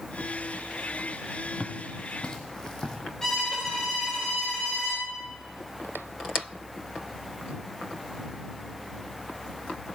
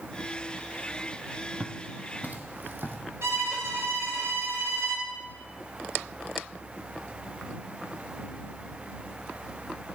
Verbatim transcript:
(no speech)